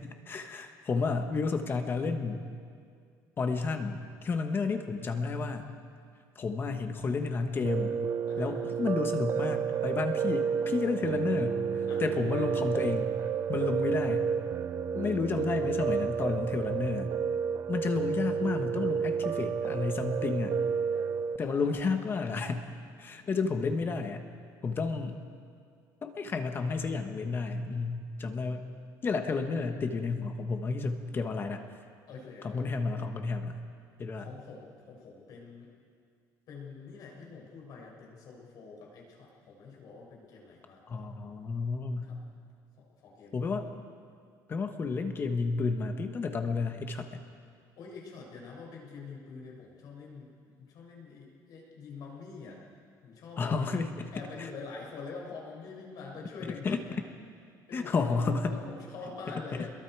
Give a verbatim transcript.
ผมอะมีประสบการณ์การเล่นออดิชั่นเทลรันเนอร์นี่ผมจำได้ว่าผมมาเห็นคนเล่นในร้านเกมแล้วมันดูสนุกมากไปบ้านพี่พี่ก็เล่นเทลรันเนอร์แต่ผมมันลงคอมตัวเองมันลงไม่ได้ไม่รู้จำได้ไหมสมัยนั้นตอนลงเทลรันเนอร์มันจะลงยากมากมันต้องลง activate อะไร something อะแต่มันลงยากมากอะแล้วจนผมเล่นไม่ได้อะผมต้องต้องให้ใครมาทำให้สักอย่างเล่นได้จำได้ว่านี่แหละเทลรันเนอร์ติดอยู่ในหัวของผมมากที่สุดเกมออนไลน์นะขอบคุณแฮมมาขอบคุณแฮมนะคิดว่าของผมของผมเป็นเป็นนี่แหละที่ผมพูดไปเป็นโซโฟกับเอ็กช็อตผมไม่ชัวร์ว่าเป็นเกมไหนมากอ๋อครับสองเกมผมแปลว่าแปลว่าคุณเล่นเกมยิงปืนมาตั้งแต่ตอนนู้นเลยนะเอ็กช็อตเนี่ยโอ้ยเอ็กช็อตเดี๋ยวนะว่าเป็นเกมยิงปืนเลยผมชอบเล่นชอบเล่นยิงมัมมี่อ่ะผมชอบแอบไปดูหลายๆคนแล้วพอมัมมี่วิ่งมาก็ช่วยอ๋อ